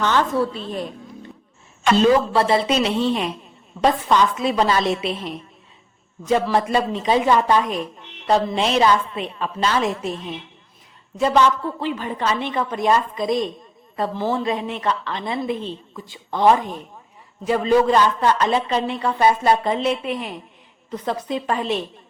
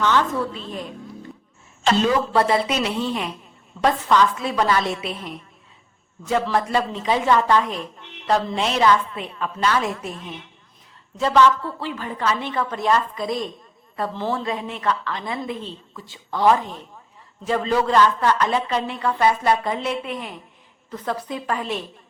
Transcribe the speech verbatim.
खास होती है। लोग बदलते नहीं हैं, बस फासले बना लेते हैं। जब मतलब निकल जाता है तब नए रास्ते अपना लेते हैं। जब आपको कोई भड़काने का प्रयास करे तब मौन रहने का आनंद ही कुछ और है। जब लोग रास्ता अलग करने का फैसला कर लेते हैं तो सबसे पहले